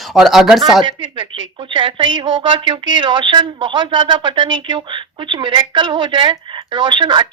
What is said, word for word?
और अगर हाँ, साथ डेफिनेटली कुछ ऐसा ही होगा, क्योंकि रोशन बहुत ज्यादा पता नहीं क्यों कुछ मिरेकल हो जाए, रोशन